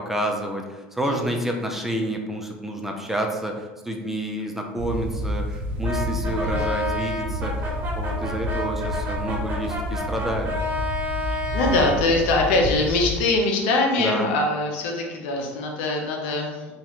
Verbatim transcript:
показывать, сразу же найти отношения, потому что это нужно общаться с людьми, знакомиться, мысли свои выражать, двигаться. Вот из-за этого сейчас много людей всё-таки страдают. Ну да, то есть, да, опять же, мечты мечтами, Да. а всё-таки, да, с надо надо